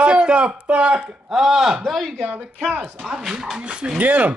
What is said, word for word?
Shut the fuck up! Now you got a cuss. I, you, you should Get him!